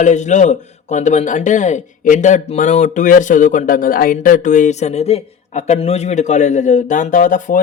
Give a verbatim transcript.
కాలేజ్‌లో కొంతమంది అంటే ఇంటర్ మనం టూ ఇయర్స్ చదువుకుంటాం కదా! ఆ ఇంటర్ టూ ఇయర్స్ అనేది అక్కడ నూజివీడు కాలేజ్‌లో చదువు దాని తర్వాత ఫోర్